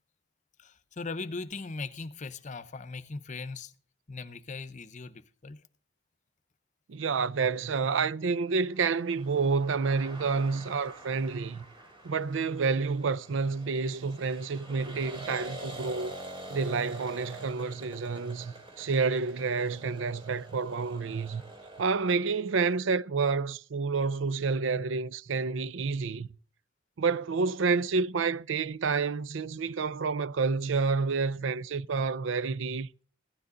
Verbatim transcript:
So Ravi, do you think making fest, uh, fi- making friends in America is easy or difficult? Yeah, that's, uh, I think it can be both. Americans are friendly, but they value personal space, so friendship may take time to grow. They like honest conversations, shared interest, and respect for boundaries. Uh, making friends at work, school, or social gatherings can be easy, but close friendship might take time since we come from a culture where friendship are very deep.